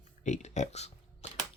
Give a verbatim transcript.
eight x.